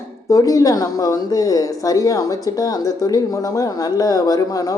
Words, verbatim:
தொழிலை நம்ம வந்து சரியாக அமைச்சிட்டா அந்த தொழில் மூலமாக நல்ல வருமானம்